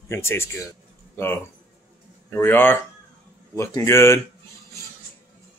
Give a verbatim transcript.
Gonna taste good. So here we are, looking good.